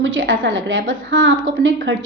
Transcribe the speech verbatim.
मुझे ऐसा लग रहा है। बस हाँ, आपको अपने खर्च